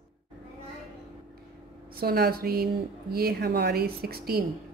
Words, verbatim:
सो नाज़रीन, ये हमारी सिक्सटीन